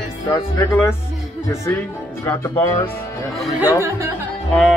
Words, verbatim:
That's Nicholas. You see, he's got the bars. There we go. Uh,